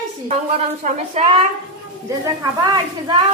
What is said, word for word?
গরম সমস্যা যে যে খাবা এসে যাও।